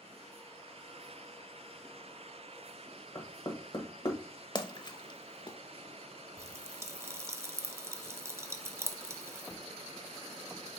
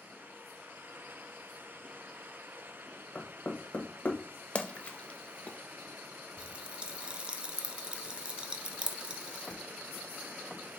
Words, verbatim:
(no speech)